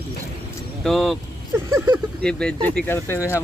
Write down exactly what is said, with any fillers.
तो ये बेइज्जती करते हुए हम